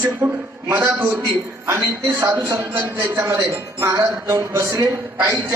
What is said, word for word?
मदत होती आणि ते साधू संतांच्या याच्यामध्ये महाराज जाऊन बसले. काही